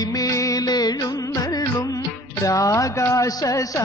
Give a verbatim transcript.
മേലെഴുന്നള്ളും രാകാശ